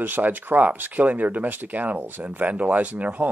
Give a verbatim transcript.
pesticides crops, killing their domestic animals, and vandalizing their homes.